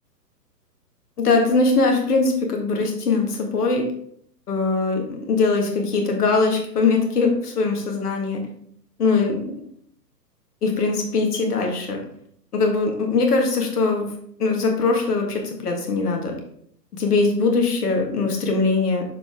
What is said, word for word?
Да, ты начинаешь, в принципе, как бы расти над собой, э, делать какие-то галочки, пометки в своем сознании. Ну и и, в принципе, идти дальше. Ну, как бы, м мне кажется, что в ну, за прошлое вообще цепляться не надо. У тебя есть будущее, ну, стремление.